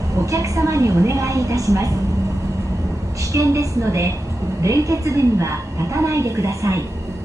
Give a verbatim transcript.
お客様にお願いいたします。危険ですので連結部には立たないでください。